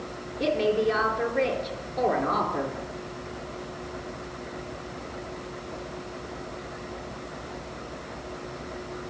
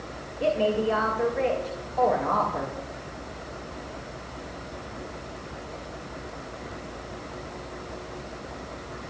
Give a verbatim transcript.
It may be author rich or an author.